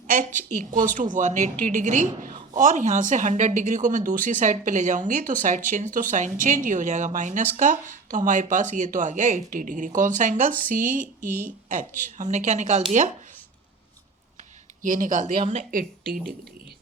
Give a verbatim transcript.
H equals to one eighty degree, और यहाँ से हंड्रेड डिग्री को मैं दूसरी साइड पे ले जाऊँगी तो साइड चेंज तो साइन चेंज ही हो जाएगा माइनस का, तो हमारे पास ये तो आ गया एट्टी डिग्री। कौन सा एंगल? सी ई एच। हमने क्या निकाल दिया? ये निकाल दिया हमने एट्टी डिग्री।